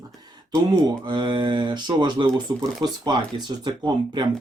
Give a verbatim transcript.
Тому, е, що важливо у суперфосфаті, що це ком, прям